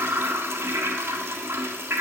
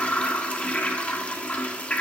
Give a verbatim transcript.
(no speech)